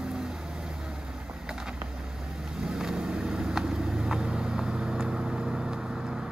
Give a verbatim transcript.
(no speech)